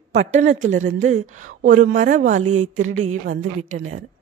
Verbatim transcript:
பட்டணத்திலிருந்து ஒரு மரவாளியை திருடி வந்து விட்டனர்.